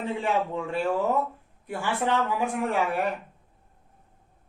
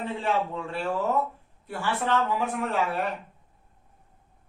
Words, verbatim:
करने के लिए आप बोल रहे हो कि हाँ सर आप हमारे समझ आ गए।